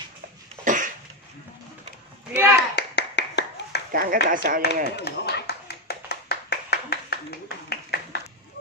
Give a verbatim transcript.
Căng cái tại sao vậy nè.